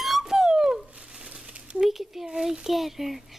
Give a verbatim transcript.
Couple! We could barely get her.